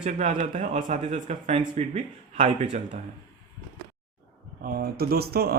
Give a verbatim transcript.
पे आ जाता है और साथ ही साथ इसका फैन स्पीड भी हाई पे चलता है। तो दोस्तों